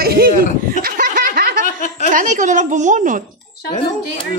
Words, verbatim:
Sana ikaw na lang bumunot. Shout out J R